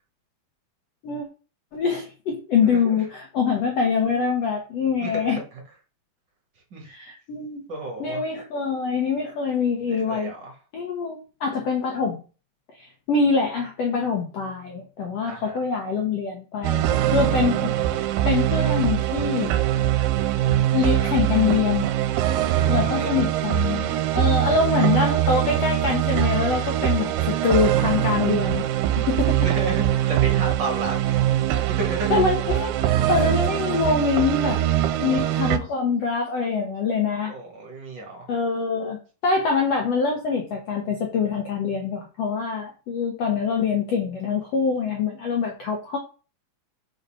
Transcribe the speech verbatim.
อืม เอ็นดู อกหักตั้งแต่ยังไม่เริ่มรัก นี่ไง อืม โอ้โนี่ฮ ไม่เคย นี่ไม่เคยมีไม่เควัย ยเหรอ? ไม่รู้ อาจจะเป็นประถม มีแหละอะ เป็นประถมปลาย แต่ว่าอะฮเขาะ ก็ย้ายโรงเรียนไป คือเป็น เป็นเพื่อนที่ ลิ แข่งกันเรียนอะ แล้วก็สนิทกัน เออ อารมณ์เหมือนนั่งโต๊ะใกล้ ๆ กัน ใช่ไหม แล้วเราก็เป็นแบบศัตรูทางการเรียน จะไม่ท้าตอบรับ แต่มัน อืม ตอนนั้นยังไม่มีโมเมนต์ที่แบบมีทั้งความรัก อะไรอย่างงั้นเลยนะ โอ้โฮ ไม่มีเหรอ? เออ ใช่ แต่มันแบบ มันเริ่มสนิทจากการเป็นศัตรูทางการเรียนก่อน เพราะว่า อือ ตอนนั้นเราเรียนเก่งกันทั้งคู่ไง เหมือนอารมณ์แบบท็อปห้อง